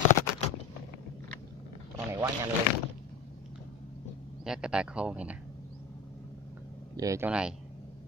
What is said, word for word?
Con này quá nhanh luôn. Dắt cái tay khô này nè về chỗ này